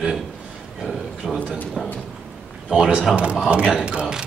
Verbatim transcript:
그런 어떤 영화를 사랑하는 마음이 아닐까.